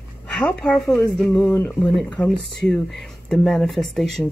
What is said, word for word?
How powerful is the moon when it comes to the manifestation